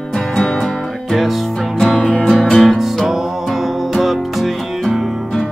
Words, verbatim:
I guess from here it's all up to you.